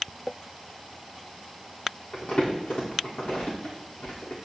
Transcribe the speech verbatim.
(no speech)